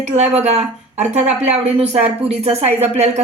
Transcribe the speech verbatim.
घेतलाय बघा. अर्थात आपल्या आवडीनुसार पुरीचा साईज आपल्याला